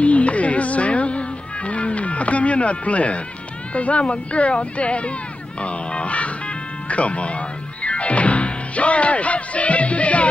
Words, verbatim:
Hey, Sam. How come you're not playing? Because I'm a girl, Daddy. Aw, come on. All right.